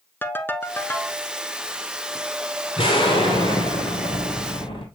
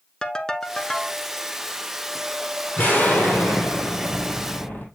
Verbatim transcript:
(no speech)